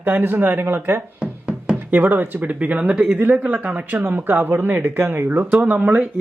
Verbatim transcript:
Mechanism കാര്യങ്ങളൊക്കെ ഇവിടെ വെച്ച് പിടിപ്പിക്കണം. എന്നിട്ട് ഇതിലേക്കുള്ള കണക്ഷൻ നമുക്ക് അവിടെ നിന്ന് എടുക്കാൻ കഴിയുള്ളൂ. സോ നമ്മൾ